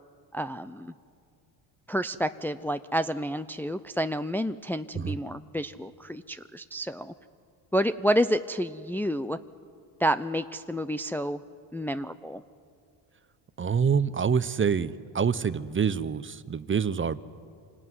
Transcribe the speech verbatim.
um, perspective, like as a man too, because I know men tend to be more visual creatures. So, what what is it to you that makes the movie so memorable? Um, I would say I would say the visuals. The visuals are